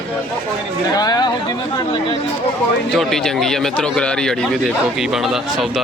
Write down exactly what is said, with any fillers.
ਝੋਟੀ ਚੰਗੀ ਆ ਮਿੱਤਰੋ, ਗਰਾਰੀ ਅੜੀ ਵੀ ਦੇਖੋ ਕੀ ਬਣਦਾ ਸੌਦਾ।